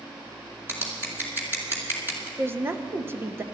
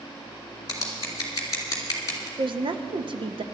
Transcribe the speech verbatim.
There's nothing to be done.